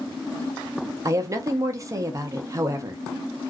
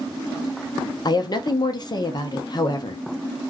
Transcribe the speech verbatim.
I have nothing more to say about it, however.